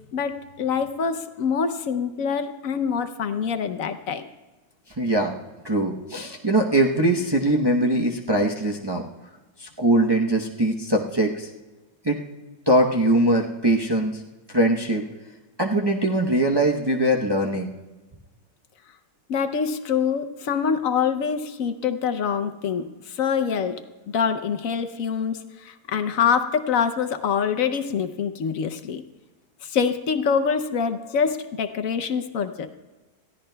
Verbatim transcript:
but life was more simpler and more funnier at that time. Yeah, true. You know, every silly memory is priceless now. School didn't just teach subjects, it taught humor, patience, friendship, and we didn't even realize we were learning. That is true. Someone always heated the wrong thing. Sir yelled, don't inhale fumes, and half the class was already sniffing curiously. Safety goggles were just decorations for ju-